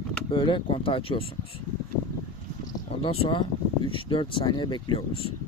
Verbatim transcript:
böyle kontağı açıyorsunuz. Ondan sonra üç dört saniye bekliyoruz.